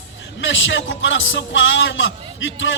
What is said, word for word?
mexeu com o coração, com a alma e trouxe